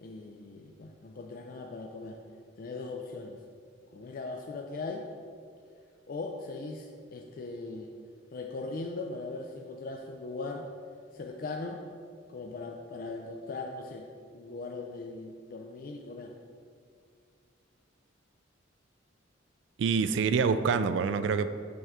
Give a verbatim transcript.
y bueno, no encontrás nada para comer. Tenés dos opciones: comés la basura que hay o seguís este, recorriendo para ver si encontrás un lugar cercano como para, para encontrar, no sé, un lugar donde dormir y comer. Y seguiría buscando, porque no creo que